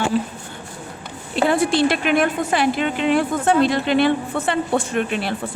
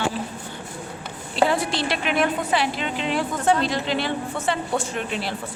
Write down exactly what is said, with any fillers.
এখানে হচ্ছে তিনটে cranial ফোসা, anterior cranial ফোসা, middle cranial ফোসা and posterior cranial ফোসা।